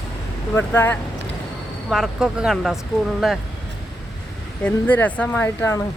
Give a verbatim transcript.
ഇവിടുത്തെ വർക്കൊക്കെ കണ്ടോ സ്കൂളിലെ എന്ത് രസമായിട്ടാണ്.